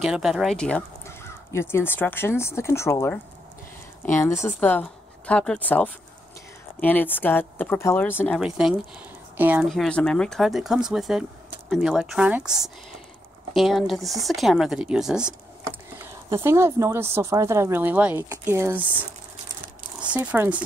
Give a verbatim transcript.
get a better idea. You have the instructions, the controller, and this is the copter itself, and it's got the propellers and everything, and here's a memory card that comes with it, and the electronics, and this is the camera that it uses. The thing I've noticed so far that I really like is, say for instance,